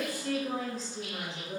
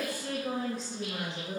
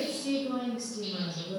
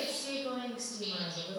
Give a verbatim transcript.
Stay going, steamer.